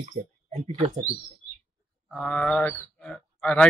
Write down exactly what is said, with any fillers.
N P T L साठी?